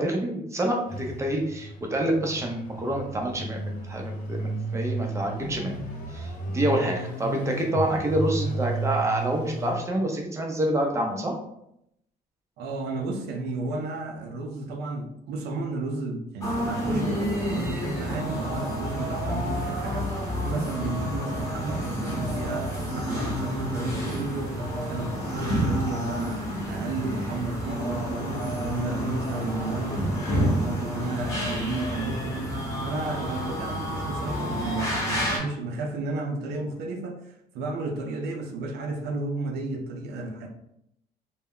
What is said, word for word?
فاهمني؟ اتسلق بتيجي انت ايه وتقلب بس عشان المكرونه ما تتعملش ما تتعجنش منها. دي اول حاجه. طب انت اكيد طبعا اكيد الرز بتاعك ده لو مش بتعرفش تعمل بس اكيد سمعت ازاي ده بتتعمل صح؟ اه انا بص يعني هو انا الرز طبعا بص عموما الرز يعني طبعا كل الرز بيفرق معايا من نوع الرز اللي بعمله. في مثلا في مثلا عندك الرز فيها ممكن الرز كله مثلا الرز مثلا اقل محمر فيه مثلا مش بخاف ان انا اعمل طريقه مختلفه فبعمل الطريقه دي بس مبقاش عارف هل هو دي الطريقه اللي